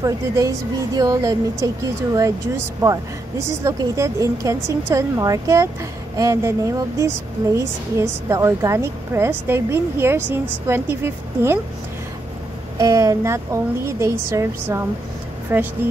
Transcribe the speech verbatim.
For today's video, let me take you to a juice bar. This is located in Kensington Market, and the name of this place is The Organic Press. They've been here since twenty fifteen, and not only they serve some freshly